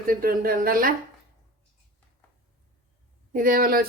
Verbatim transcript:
എടുത്തിട്ടുണ്ട് ഉണ്ടല്ലേ. ഇതേപോലെ